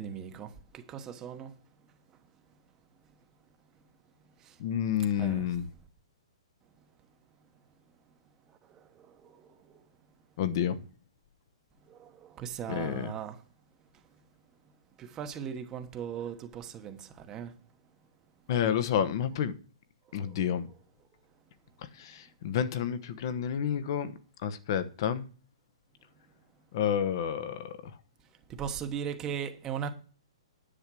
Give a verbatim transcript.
nemico. Che cosa sono? Mm. Eh. Oddio. Questa è eh. più facile di quanto tu possa pensare, eh? Eh, lo so, ma poi... Oddio. Il vento è il mio più grande nemico. Aspetta. Uh... Ti posso dire che è una